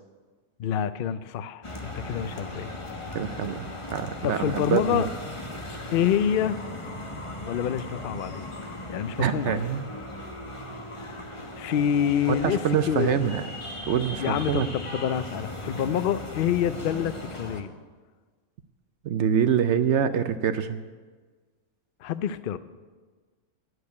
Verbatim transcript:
لا كده انت صح، انت كده مش هتلاقي كده خمسة. طب في البرمجة ايه هي ولا بلاش نقطع عليك يعني مش مفهوم في وانت عشان مش فاهمها يا عم. طب طب انا هسألك في البرمجة ايه هي الدالة التكرارية؟ دي دي اللي هي الريكيرجن. هدي اختيار